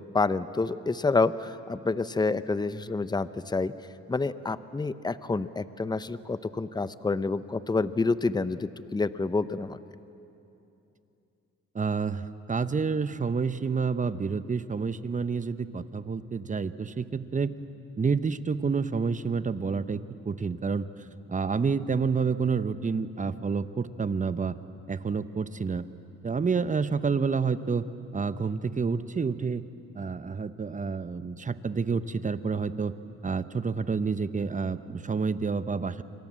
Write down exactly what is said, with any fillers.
পারেন। তো এছাড়াও আপনার কাছে একটা জিনিস আসলে আমি জানতে চাই। মানে আপনি এখন একটানা আসলে কতক্ষণ কাজ করেন এবং কতবার বিরতি নেন? যদি একটু ক্লিয়ার করে বলতেন আমাকে। আহ কাজের সময়সীমা বা বিরতির সময়সীমা নিয়ে যদি কথা বলতে যাই, তো সেক্ষেত্রে নির্দিষ্ট কোনো সময়সীমাটা বলাটা একটু কঠিন। কারণ আ আমি তেমনভাবে কোনো রুটিন আ ফলো করতাম না বা এখনো করছি না। তো আমি আ সকালবেলা হয়তো আ ঘুম থেকে উঠছি, উঠে আ হয়তো আ সাতটা র দিকে উঠছি। তারপরে হয়তো আ ছোটখাটো নিজেকে আ সময় দেওয়া বা বাসা